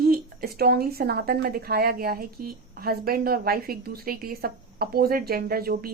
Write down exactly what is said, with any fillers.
strongly सनातन में दिखाया गया है कि हस्बैंड और वाइफ एक दूसरे के लिए सब अपोजिट जेंडर जो भी